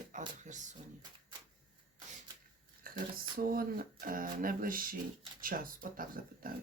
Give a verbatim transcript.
А в Херсоні. Херсон, найближчий час. Отак запитаю.